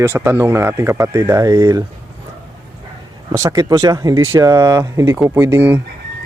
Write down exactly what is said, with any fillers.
Sa tanong ng ating kapatid dahil masakit po siya, hindi siya hindi ko pwedeng